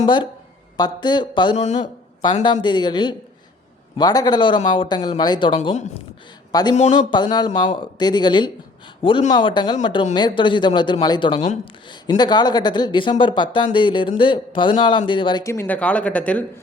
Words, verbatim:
November பத்து பதினொன்று பன்னெண்டாம் தேதிகளில் வடகடலோர மாவட்டங்கள் மழை தொடங்கும். பதிமூணு பதினாலு மா தேதிகளில் உள் மாவட்டங்கள் மற்றும் மேற்கு தொடர்ச்சி தமிழகத்தில் மழை தொடங்கும். இந்த காலகட்டத்தில் டிசம்பர் பத்தாம் தேதியிலிருந்து பதினாலாம் தேதி வரைக்கும் இந்த காலகட்டத்தில்